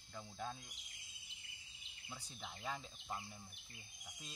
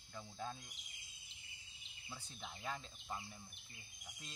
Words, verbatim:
mudah-mudahan yuk Mersidayang dek pamne mereka, tapi